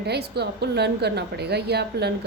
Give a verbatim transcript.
इसको आपको लर्न करना पड़ेगा, ये आप लर्न